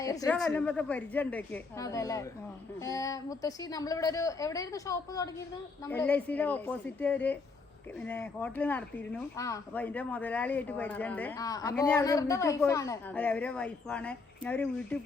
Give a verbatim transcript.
മുത്തശ്ശി നമ്മളിവിടെ ഒരു എവിടെയായിരുന്നു ഷോപ്പ് തുടങ്ങിയിരുന്നു? എൽ ഐ സിയുടെ ഓപ്പോസിറ്റ് ഒരു പിന്നെ ഹോട്ടൽ നടത്തിയിരുന്നു. അപ്പൊ അതിന്റെ മുതലാളിയായിട്ട് പരിചയമുണ്ട്. അങ്ങനെ അവരെ വീട്ടിൽ പോയി, അതെ അവരെ വൈഫാണ്. ഞാൻ അവര് വീട്ടിൽ